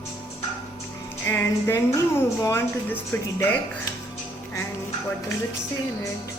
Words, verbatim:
And then we move on to this pretty deck. And what does it say in it?